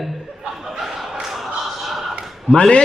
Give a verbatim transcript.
Mali!